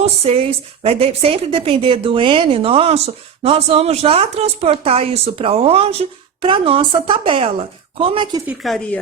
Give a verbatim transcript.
seis, vai de, sempre depender do N nosso, nós vamos já transportar isso para onde? Para a nossa tabela. Como é que ficaria?